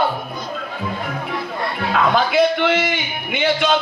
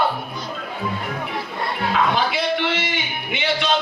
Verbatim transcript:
আমাকে তুই নিয়ে চল।